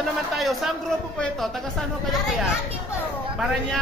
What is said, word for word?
naman tayo. Saan grupo po ito? Taga saan ho kayo kaya? Paranaque po. Paranaque.